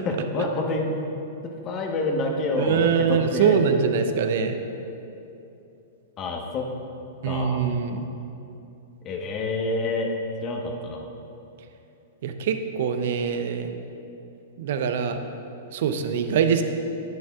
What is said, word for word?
まあ、本当に酸っぱい部分だけを受け取って。そうなんじゃないですかね。ああ、そっか。ええー、知らなかったな。いや、結構ね、だから、そうですね、意外です。